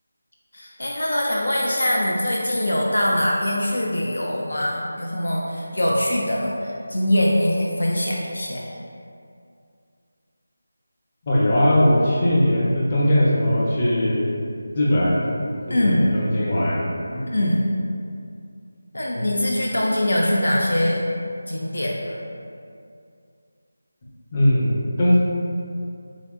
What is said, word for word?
哎，Hello，想问一下，你最近有到哪边去旅游吗？有什么有趣的经验，你也可以分享一下。哦，有啊，我去年的冬天的时候去日本，就是嗯东京玩。嗯，那你是去东京，你有去哪些景点吗？嗯，东